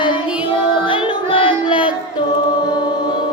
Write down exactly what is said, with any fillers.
Aliyo alumaglag to.